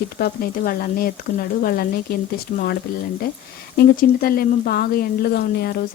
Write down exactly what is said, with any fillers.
చిట్టి పాపని అయితే వాళ్ళ అన్నయ్య ఎత్తుకున్నాడు. వాళ్ళ అన్నయ్యకి ఎంత ఇష్టం ఆడపిల్లలంటే. ఇంకా చిన్న తల్లి ఏమో బాగా ఎండలుగా ఉన్నాయి ఆ రోజు.